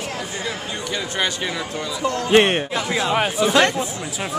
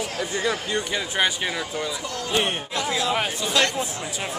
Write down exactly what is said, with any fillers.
If you're gonna puke, get a trash can or a toilet. Yeah, yeah. yeah. Alright, so twenty-fourth for me.